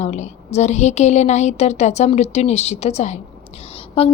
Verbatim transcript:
जर हे केले नाही तर त्याचा मृत्यू निश्चितच आहे.